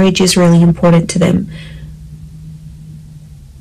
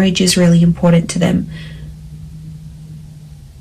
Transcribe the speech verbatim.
Marriage is really important to them.